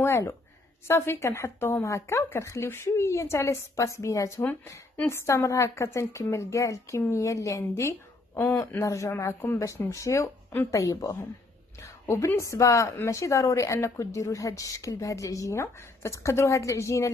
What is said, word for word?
والو صافي كنحطوهم هكا وكنخليو شويه نتاع لي سباس بيناتهم. نستمر هكا تنكمل كاع الكميه اللي عندي ونرجع معكم باش نمشيو نطيبوهم. وبالنسبه ماشي ضروري انكم ديروا هذا الشكل بهذه العجينه، فتقدروا هذه العجينه